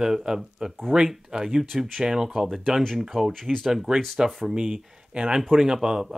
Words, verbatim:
a, a, a great uh, YouTube channel called The Dungeon Coach. He's done great stuff for me, and I'm putting up a,